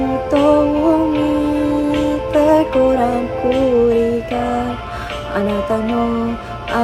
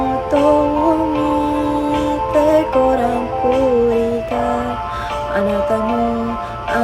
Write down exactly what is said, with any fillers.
とを見てごらん振り返あなたの